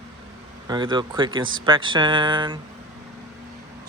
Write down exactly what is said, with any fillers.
We're gonna do a quick inspection.